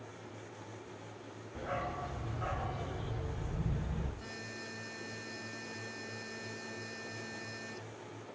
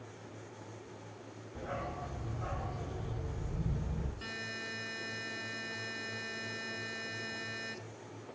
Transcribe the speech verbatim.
(no speech)